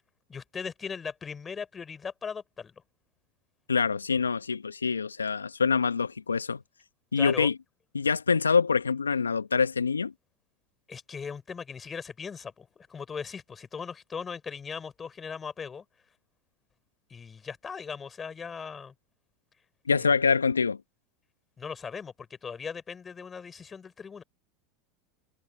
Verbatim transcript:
y ustedes tienen la primera prioridad para adoptarlo. Claro, sí, no, sí, pues sí, o sea, suena más lógico eso. Y, claro. Okay, ¿y ya has pensado, por ejemplo, en adoptar a este niño? Es que es un tema que ni siquiera se piensa, po. Es como tú decís, pues si todos nos, todos nos encariñamos, todos generamos apego, y ya está, digamos, o sea, ya... Ya eh, se va a quedar contigo. No lo sabemos, porque todavía depende de una decisión del tribunal.